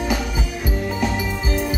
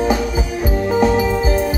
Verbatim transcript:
(no speech)